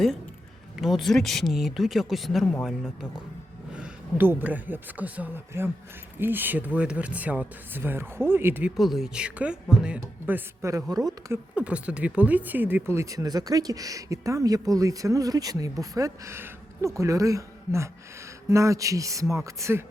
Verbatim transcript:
Ну от зручні, йдуть якось нормально так. Добре, я б сказала, прям. І ще двоє дверцят зверху і дві полички. Вони без перегородки, ну просто дві полиці, і дві полиці не закриті. І там є полиця, ну зручний буфет, ну кольори на, на чийсь смак. Це